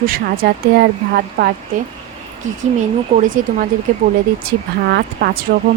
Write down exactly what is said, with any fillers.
একটু সাজাতে আর ভাত বাড়তে। কী কী মেনু করেছি তোমাদেরকে বলে দিচ্ছি। ভাত, পাঁচ রকম